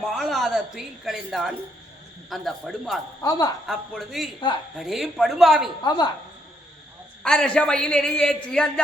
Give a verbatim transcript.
மாளாத துயில் களைந்தான் அந்த படுமாவி. ஆமா. அப்பொழுது அடே படுமாவி, ஆமா, அரசவையில் இடையேற்றி அந்த